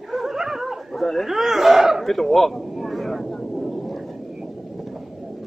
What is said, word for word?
Was that it? Good or what?